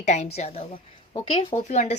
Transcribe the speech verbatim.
Times ज़्यादा होगा। Okay, hope you understand.